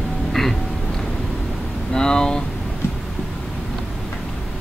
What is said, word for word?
Now